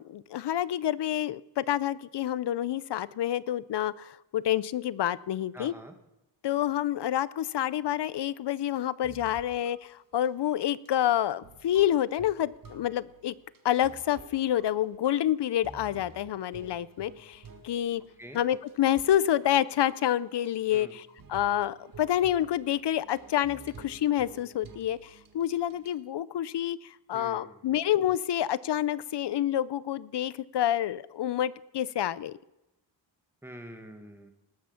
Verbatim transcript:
हालाँकि घर पे पता था कि कि हम दोनों ही साथ में हैं, तो उतना वो टेंशन की बात नहीं हाँ, थी। हाँ। तो हम रात को साढ़े बारह एक बजे वहाँ पर जा रहे हैं, और वो एक फ़ील होता है ना, हत मतलब एक अलग-सा फ़ील होता है, वो गोल्डन पीरियड आ जाता है हमारी लाइफ़ में कि ओके। हमें कुछ महसूस होता है अच्छा-अच्छा उनके लिए। हुँ। अ, पता नहीं, उनको देखकर अचानक से खुशी महसूस होती है। तो मुझे लगा कि वो खुशी अ, हुँ। मेरे मुँह से अचानक से इन लोगों को देखकर उमट के से आ गई। हुँ।